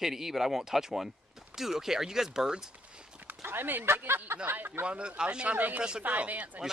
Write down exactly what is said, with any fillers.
okay to eat, but I won't touch one. Dude, okay, are you guys birds? I made Megan eat no, five. You wanted to, I was I trying to impress a girl.